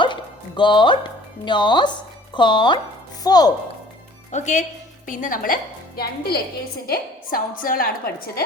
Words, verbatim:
goat, nose, corn, fork. Okay, പിന്നെ നമ്മൾ രണ്ട് ലെറ്റേഴ്സിൻ്റെ സൗണ്ട്സുകളാണ് പഠിച്ചത്.